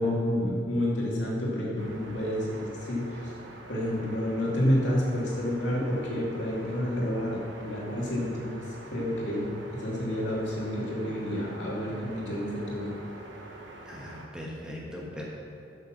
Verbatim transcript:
mu- muy interesante, por ejemplo, me puedes decir, por ejemplo, no te metas por este lugar porque por ahí te van a robar y algo así. Entonces, creo que esa sería la opción que yo le diría, hablar con millones de dólares. Ah, perfecto,